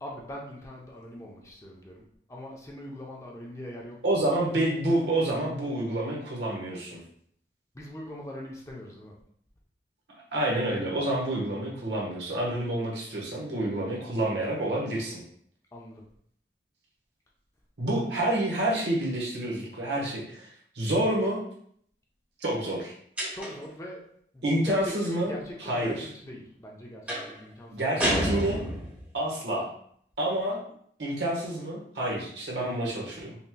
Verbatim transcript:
Abi ben internette anonim olmak istiyorum diyorum. Ama senin uygulamanda anonimliğe yer yok. O zaman be, bu o zaman bu uygulamayı kullanmıyorsun. Biz bu uygulamaları anonim istemiyoruz değil mi? Aynen öyle. O zaman bu uygulamayı kullanmıyorsun. Anonim olmak istiyorsan bu uygulamayı kullanmayarak olabilirsin. Anladım. Bu her her şeyi birleştiriyoruz. Her şey. Zor mu? Çok zor. Çok zor ve İmkansız mı? Hayır. Gerçekçi değil. Bence gerçekten imkansız. Gerçekçi mi? Asla. Ama imkansız mı? Hayır. İşte ben buna çalışıyorum.